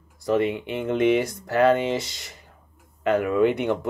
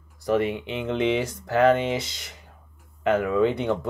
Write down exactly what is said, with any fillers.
studying English, Spanish, and reading a book.